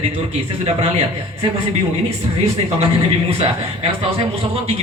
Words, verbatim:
di Turki. Saya sudah pernah lihat. Saya masih bingung, ini serius nih tongkatnya Nabi Musa. Karena setahu saya Musa kan tinggi